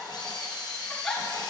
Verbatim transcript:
(no speech)